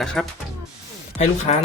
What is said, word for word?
นะครับให้ลูกค้า